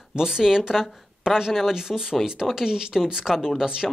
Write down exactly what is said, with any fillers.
você entra para a janela de funções. Então aqui a gente tem um discador das chamadas.